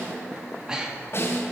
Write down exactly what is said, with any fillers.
(no speech)